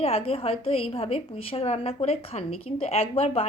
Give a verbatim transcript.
এর আগে হয়তো এইভাবে পুঁইশাক রান্না করে খাননি, কিন্তু একবার